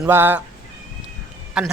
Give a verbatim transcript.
ว่า